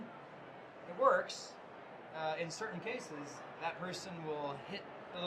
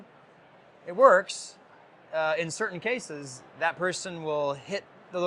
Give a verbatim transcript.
it works. Uh, in certain cases, that person will hit